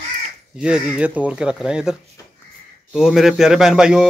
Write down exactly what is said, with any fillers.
ये जी ये तोड़ के रख रहे हैं इधर। तो मेरे प्यारे बहन भाइयों,